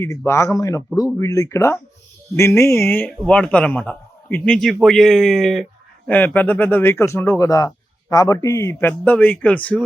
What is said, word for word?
ఇది భాగమైనప్పుడు వీళ్ళు ఇక్కడ దీన్ని వాడతారన్నమాట. ఇటు నుంచి పోయే పెద్ద పెద్ద వెహికల్స్ ఉండవు కదా, కాబట్టి ఈ పెద్ద వెహికల్స్